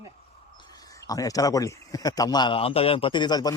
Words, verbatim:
ಅವನು ಎಷ್ಟೆಲ್ಲ ಕೊಡಲಿ ತಮ್ಮ ಅಂತ ಪ್ರತಿ ದಿವಸ ಬಂದು